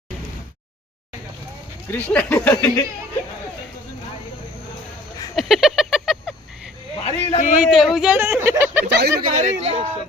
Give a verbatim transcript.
कृष्ण भारी